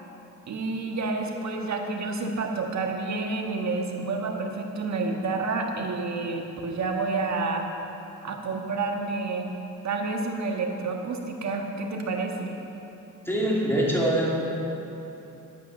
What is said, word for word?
y ya después, ya que yo sepa tocar bien y me desenvuelva perfecto en la guitarra, eh, pues ya voy a, a comprarme tal vez una electroacústica. ¿Qué te parece? Sí, de hecho,